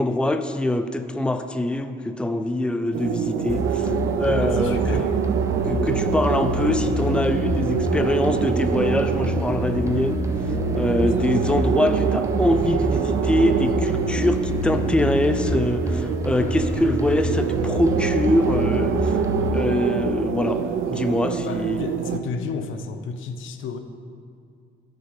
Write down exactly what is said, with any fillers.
endroits qui euh, peut-être t'ont marqué ou que tu as envie euh, de visiter. Euh, que, que tu parles un peu, si tu en as eu, des expériences de tes voyages, moi je parlerai des miennes, euh, des endroits que tu as envie de visiter, des cultures qui t'intéressent, euh, euh, qu'est-ce que le voyage ça te procure, euh, euh, voilà, dis-moi si... Ça te dit on fasse un petit historique.